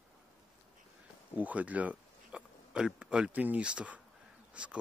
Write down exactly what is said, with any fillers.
ухо для альп альпинистов.